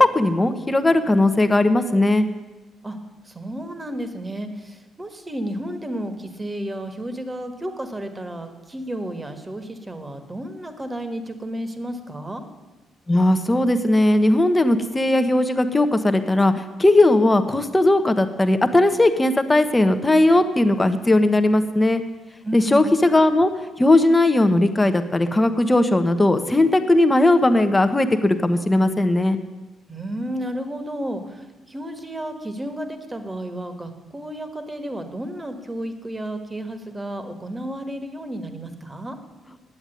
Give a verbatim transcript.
国にも広がる可能性がありますね。あ、そうなんですね。もし日本でも規制や表示が強化されたら、企業や消費者はどんな課題に直面しますか？ああ、そうですね。日本でも規制や表示が強化されたら、企業はコスト増加だったり、新しい検査体制への対応っていうのが必要になりますね。で、消費者側も表示内容の理解だったり、価格上昇など選択に迷う場面が増えてくるかもしれませんね。うーん、なるほど。表示や基準ができた場合は、学校や家庭ではどんな教育や啓発が行われるようになりますか？